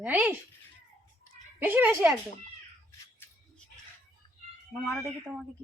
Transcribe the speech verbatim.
জানিস বেশি বেশি একদম মারা দেখি তোমাকে কি